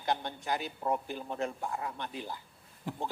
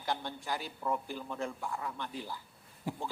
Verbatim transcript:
akan mencari profil model Pak Rahmadilah.